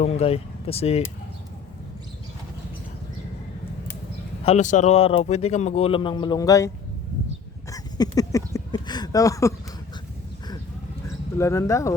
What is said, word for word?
Tunggay kasi halos araw-araw pwede ka mag-ulam ng malunggay. Wala nang daw.